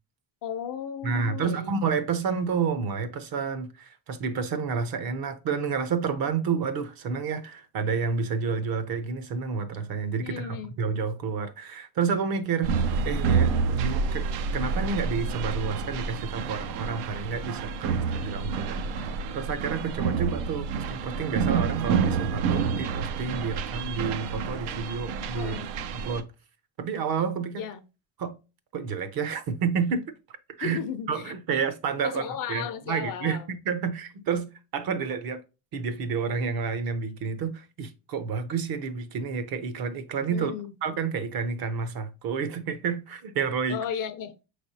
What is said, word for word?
Nah, terus aku Oh, mulai pesan tuh, mulai pesan. Pas dipesan ngerasa enak dan ngerasa terbantu. Waduh, seneng ya. Ada yang bisa jual-jual kayak gini, seneng buat rasanya. Jadi kita nggak mau hmm, jauh-jauh keluar. Terus aku mikir, eh ya, gim- ke- kenapa ini nggak disebarluaskan, dikasih tahu ke orang-orang, paling nggak di share ke Instagramku. Terus akhirnya aku coba-coba tuh posting-posting. Biasa lah orang kalau beli sesuatu diposting, direkam, di foto, di video, di upload. Tapi awal-awal aku pikir, ya. kok kok jelek ya. Kok kayak standar Masih orang awal, masih biasa gitu. awal. Terus aku ada lihat-lihat video-video orang yang lain yang bikin itu, ih kok bagus ya dibikinnya ya, kayak iklan-iklan itu loh. Hmm. Tahu kan kayak iklan-iklan Masako itu yang Royco. Oh iya, iya.